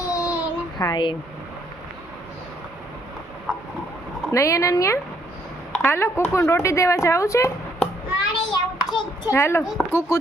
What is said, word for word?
हाय નહીં અનન્યા હાલો કુકુને રોટી દેવા જાવું છે હાલો કુકુ